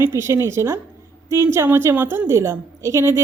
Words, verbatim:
আমি পিষে নিয়েছিলাম তিন চামচের মতন দিলাম। এখানে